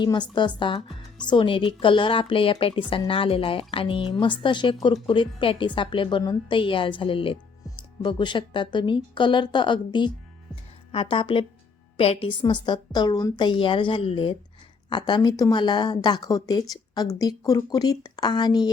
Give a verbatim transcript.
मस्त असा सोनेरी कलर आपल्या या पॅटिसांना आलेला आहे आणि मस्त असे कुरकुरीत पॅटिस आपले बनून तयार झालेले आहेत। बघू शकता तुम्ही कलर तर अगदी। आता आपले पॅटिस मस्त तळून तयार झालेले आहेत। आता मी तुम्हाला दाखवतेच अगदी कुरकुरीत आणि